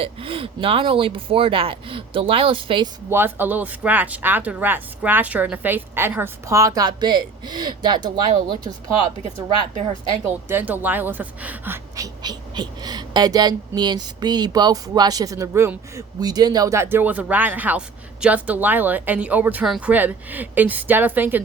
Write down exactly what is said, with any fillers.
Not only before that, Delilah's face was a little scratched after the rat scratched her in the face and her paw got bit. That Delilah licked his paw because the rat bit her ankle. Then Delilah says, hey, hey, hey. And then me and Speedy both rushes in the room. We didn't know that there was a rat in the house, just Delilah and the overturned crib. Instead of thinking